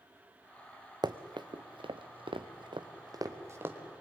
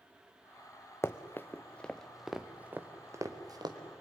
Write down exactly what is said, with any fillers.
(no speech)